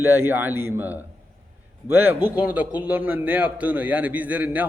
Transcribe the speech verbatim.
Billahi alima. Ve bu konuda kullarının ne yaptığını, yani bizlerin ne